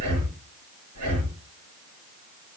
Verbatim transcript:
(no speech)